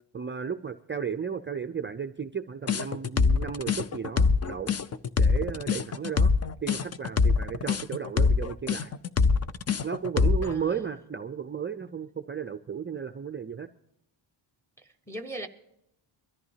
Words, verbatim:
Mà lúc mà cao điểm, nếu mà cao điểm thì bạn nên chiên trước khoảng tầm năm năm mười phút gì đó đậu để để sẵn ở đó, khi mà khách vào thì bạn để cho cái chỗ đậu đó rồi cho mình chiên lại. Nó cũng vẫn mới mà, đậu nó vẫn mới, nó không không phải là đậu cũ cho nên là không có vấn đề gì hết. Giống như là